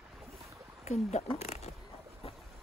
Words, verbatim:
Ganda oh.